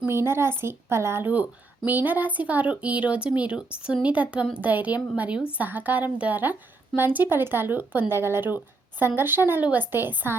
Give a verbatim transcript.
మీనరాశి ఫలాలు. మీనరాశి వారు ఈరోజు మీరు సున్నితత్వం, ధైర్యం మరియు సహకారం ద్వారా మంచి ఫలితాలు పొందగలరు. సంఘర్షణలు వస్తే